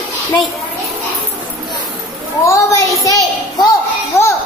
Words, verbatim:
नहीं वो वैसे वो वो